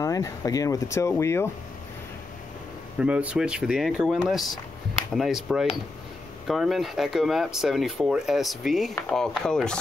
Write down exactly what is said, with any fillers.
Again with the tilt wheel, remote switch for the anchor windlass, a nice bright Garmin EchoMap seventy-four S V, all color